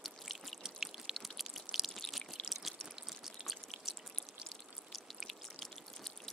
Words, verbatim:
(no speech)